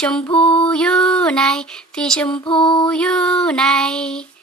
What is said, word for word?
ชมพูอยู่ไหนสีชมพูอยู่ไหน